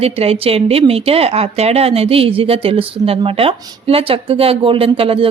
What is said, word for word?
ఇది ట్రై చేయండి, మీకే ఆ తేడా అనేది ఈజీగా తెలుస్తుంది అనమాట. ఇలా చక్కగా గోల్డెన్ కలర్